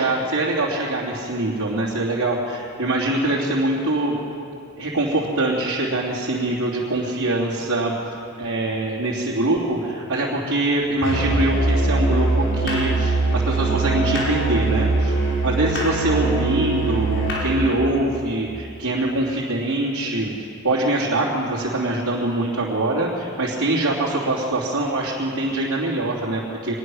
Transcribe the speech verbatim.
Seria legal chegar nesse nível, né? Seria legal. Eu imagino que deve ser muito reconfortante chegar nesse nível de confiança é, nesse grupo, até porque imagino eu que esse é um grupo que as pessoas conseguem te entender, né? Às vezes você ouvindo, quem me ouve, quem é meu confidente, pode me ajudar, como você está me ajudando muito agora, mas quem já passou pela situação, eu acho que entende ainda melhor, né? Porque